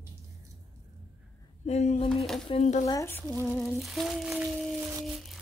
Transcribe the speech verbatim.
Then let me open the last one. Yay!